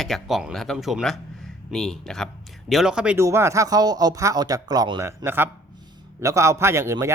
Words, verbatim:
จากกล่องนะครับท่านผู้ชมนะนี่นะครับเดี๋ยวเราเข้าไปดูว่าถ้าเขาเอาผ้าออกจากกล่องนะนะครับแล้วก็เอาผ้าอย่างอื่นมา